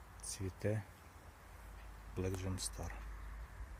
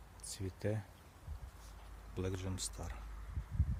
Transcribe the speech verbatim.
цвіте Black Gem Star.